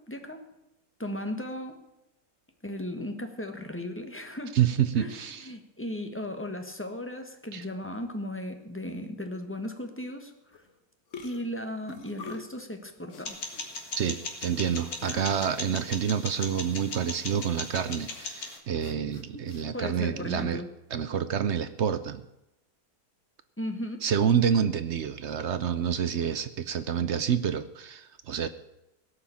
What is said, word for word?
de acá, tomando el- un café horrible y, o, o las sobras que le llamaban como de, de- de los buenos cultivos y, la, y el resto se exportaba. Sí, entiendo. Acá en Argentina pasa algo muy parecido con la carne. Eh, la Puede carne, ser, por la, ejemplo. me- la mejor carne la exportan. Ujú. Según tengo entendido, la verdad no, no sé si es exactamente así, pero, o sea,